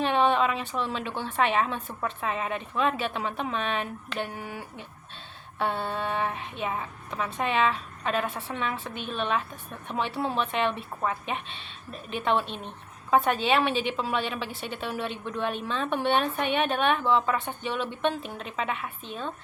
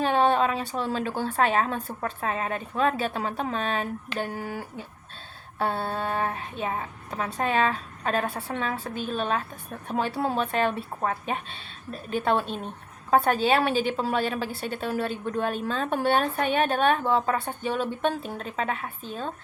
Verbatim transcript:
adalah orang yang selalu mendukung saya, mensupport saya dari keluarga, teman-teman, dan uh, ya teman saya. Ada rasa senang, sedih, lelah, semua itu membuat saya lebih kuat ya di tahun ini. Apa saja yang menjadi pembelajaran bagi saya di tahun dua ribu dua puluh lima? Pembelajaran saya adalah bahwa proses jauh lebih penting daripada hasil.